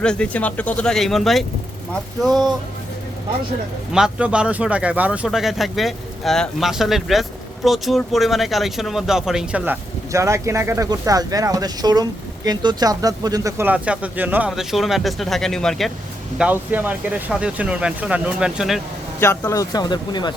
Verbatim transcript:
Price দিচ্ছে মাত্র কত টাকা ইমন ভাই? মাত্র বারোশো টাকা। মাত্র বারোশো টাকায় বারোশো টাকায় থাকবে মাশালের ড্রেস। প্রচুর পরিমাণে কালেকশনের মধ্যে অফার ইনশাল্লাহ। যারা কেনাকাটা করতে আসবেন, আমাদের শোরুম কিন্তু চার রাত পর্যন্ত খোলা আছে আপনাদের জন্য। আমাদের শোরুম অ্যাড্রেসটা ঢাকা নিউ মার্কেট, গাউসিয়া মার্কেটের সাথে হচ্ছে নূর ম্যানশন, আর নূর ম্যানশনের চারতলা হচ্ছে আমাদের পূর্ণিমা।